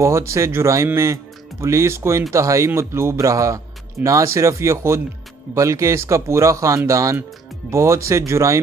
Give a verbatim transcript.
बहुत से जुराइम में पुलिस को इंतहाई मतलूब रहा। ना सिर्फ ये खुद बल्कि इसका पूरा ख़ानदान बहुत से जुराइम